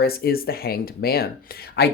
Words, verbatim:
is the Hanged Man. I